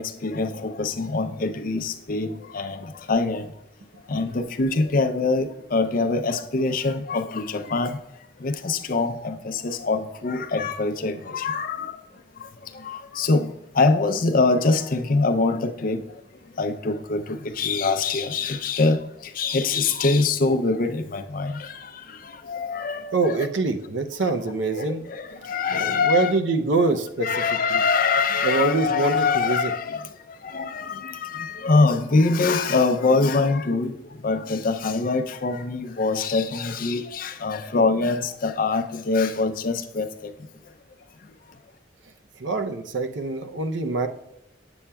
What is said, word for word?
experience focusing on Italy, Spain, and Thailand, and the future travel, uh, travel aspiration or to Japan with a strong emphasis on food and culture immersion. So I was uh, just thinking about the trip I took uh, to Italy last year. It, uh, it's still so vivid in my mind. Oh, Italy, that sounds amazing. Uh, where did you go specifically? I've always wanted to visit. Uh, we did a whirlwind tour, but the highlight for me was definitely uh, Florence. The art there was just breathtaking. Florence, I can only imagine.